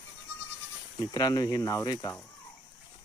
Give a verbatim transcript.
मित्रांनो, हे नावरे गाव